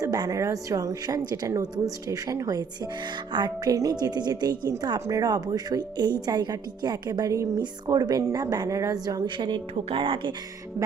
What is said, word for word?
তো বেনারস জংশন, যেটা নতুন স্টেশন হয়েছে। আর ট্রেনে যেতে যেতেই কিন্তু আপনারা অবশ্যই এই জায়গাটিকে একেবারেই মিস করবেন না। বেনারস জংশনে ঢোকার আগে